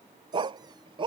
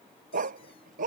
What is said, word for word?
(no speech)